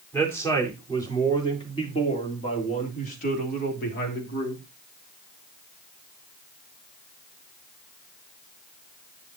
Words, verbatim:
That sight was more than could be borne by one who stood a little behind the group.